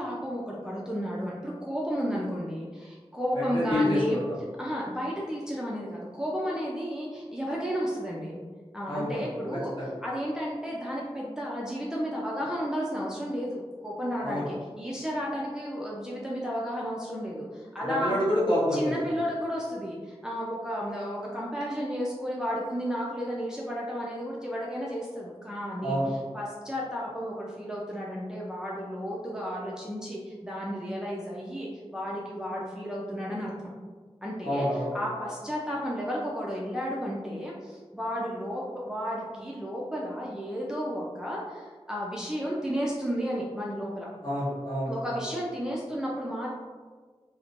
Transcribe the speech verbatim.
పాపం ఒకడు పడుతున్నాడు అంటే ఇప్పుడు కోపం ఉందనుకోండి. కోపం వెంటనే గానీ తీర్చేస్తుంటారు. అహా! బయట తీర్చడం అనేది కాదు. కోపం అనేది ఎవరికైనా వస్తదండి. ఆహ్, అంటే అవునవును. ఇప్పుడు ఖచ్చితంగా. అదేంటంటే దానికి పెద్ద జీవితం మీద అవగాహన ఉండాల్సిన అవసరం లేదు. కోపం రాడానికి. అవును. ఈర్ష్య రాడానికి ఆహ్, జీవితం మీద అవగాహన అవసరం లేదు. చిన్న అలా పిల్లోడికి కూడా చిన్న కోపమొస్తది. పిల్లోడికి కూడా వస్తది. ఆహ్, ఒక ఒక కంపారిజన్ చేసుకొని వాడికుంది నాకు లేదని ఈర్ష్య పడటం అనేది కూడా ఎవడికైనా చేస్తడు. కానీ అవును. పశ్చాత్తాపం ఒకడు ఫీల్ అవుతున్నాడంటే వాడు లోతుగా ఆలోచించి దాన్ని రియలైజ్ అయ్యి వాడికి వాడు ఫీల్ అవుతున్నాడని అర్థం. అంటే ఆ అవునవును. పశ్చాత్తాపం లెవెల్‌కి ఒకడు ఎళ్ళాడు అంటే వాడు లోప వాడికి లోపల ఏదో ఒక ఆహ్, విషయం తినేస్తుంది అని వాని లోపల. అవును. అవును. ఒక అవును. విషయం తినేస్తున్నప్పుడు మా